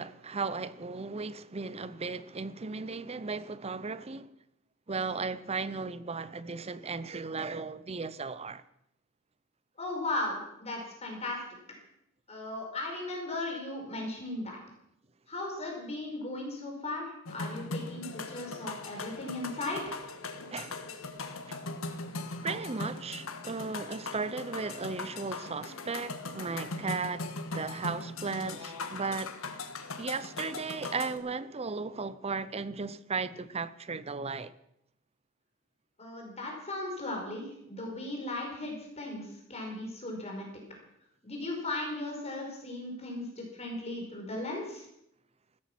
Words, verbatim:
how I always been a bit intimidated by photography? Well, I finally bought a decent entry level D S L R. Oh wow, that's fantastic. Uh, I remember you mentioning that. How's it been going so far? Are you taking pictures of everything in sight? Pretty much. Uh, I started with a usual suspect, my cat, the houseplants, but yesterday I went to a local park and just tried to capture the light. Uh, that sounds lovely. The way light hits things can be so dramatic. Did you find yourself seeing things differently through the lens?